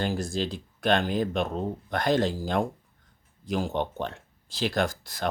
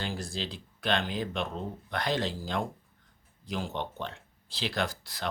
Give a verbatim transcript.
ያን ጊዜ ድጋሜ በሩ በኃይለኛው ይንኳኳል። ሲከፍት